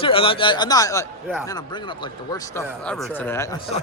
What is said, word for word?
And I, I, I'm not like, yeah. man, I'm bringing up like the worst stuff yeah, ever today. Right.